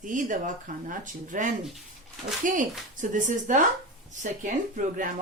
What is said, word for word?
Davakhana children. Okay, so this is the second program